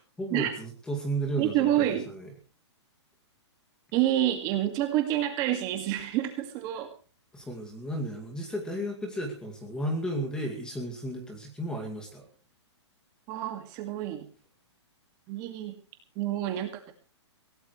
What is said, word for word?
ほぼずっと住んでるようえ、な状態でしたすごい。ね。えー、えめちゃくちゃ仲良しです。すごそうなんです。なんで、あの、実際大学時代とかもそのワンルームで一緒に住んでた時期もありました。い。ああ、すごい。ねえ、もうなんか、